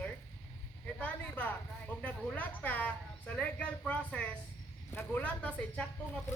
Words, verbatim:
Itani ba, kung naghulat ta sa legal process, naghulat ta sa eksakto nga